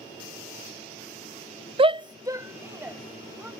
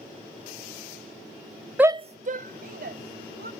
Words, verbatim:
(no speech)